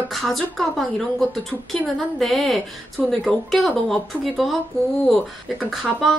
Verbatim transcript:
가죽 가방 이런 것도 좋기는 한데 저는 이렇게 어깨가 너무 아프기도 하고 약간 가방